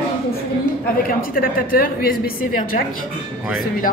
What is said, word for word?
Avec un petit adaptateur U S B C vers jack, ouais. Celui-là.